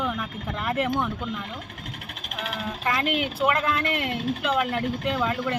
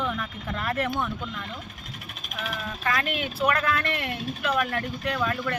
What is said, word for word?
నాకు ఇంకా రాదేమో అనుకున్నాను. కానీ చూడగానే ఇంట్లో వాళ్ళని అడిగితే వాళ్ళు కూడా